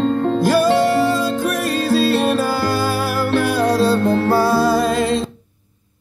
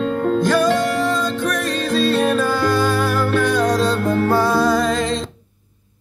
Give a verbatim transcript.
You're crazy and I'm out of my mind.